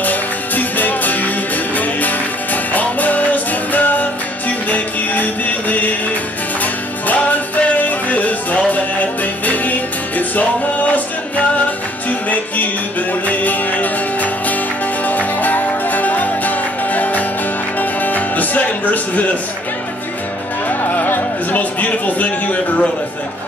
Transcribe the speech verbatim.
to make you believe, almost enough to make you believe. Blind faith is all that they need. It's almost enough to make you believe. The second verse of this is the most beautiful thing Hugh ever wrote, I think.